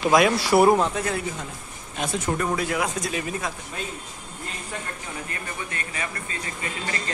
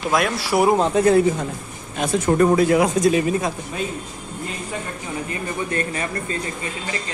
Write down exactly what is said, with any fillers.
तो भाई हम शोरूम आते हैं जलेबी खाने, ऐसे छोटी मोटी जगह से जलेबी नहीं खाते भाई। ये इंस्टा कट के होना चाहिए, मेरे को देखना है अपने फेस एक्सप्रेशन मेरे